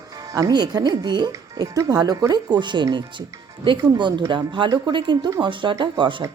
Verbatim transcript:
আমি এখানে দিয়ে একটু ভালো করে কষিয়ে নিচ্ছি। দেখুন বন্ধুরা, ভালো করে কিন্তু মশলাটা কষাতে